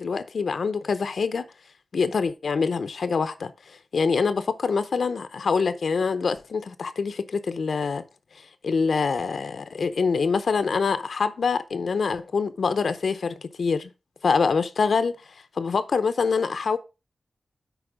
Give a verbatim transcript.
دلوقتي بقى عنده كذا حاجة بيقدر يعملها مش حاجة واحدة. يعني أنا بافكّر مثلًا هاقول لك يعني أنا دلوقتي أنت فتحت لي فكرة ال ال آآ إن مثلًا أنا حابة إن أنا أكون باقدر أسافر كتير، فأبقى باشتغل، فبافكّر مثلًا إن أنا أحو